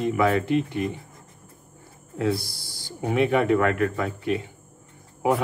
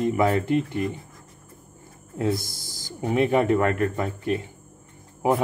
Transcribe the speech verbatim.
by dt is omega divided by k.